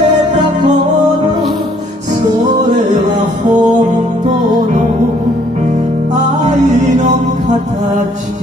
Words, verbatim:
それは本当の愛の形